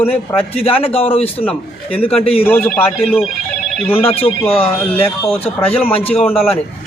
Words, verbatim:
ప్రతిదాన్ని గౌరవిస్తున్నాం. ఎందుకంటే ఈరోజు పార్టీలు ఇవి ఉండొచ్చు లేకపోవచ్చు, ప్రజలు మంచిగా ఉండాలని.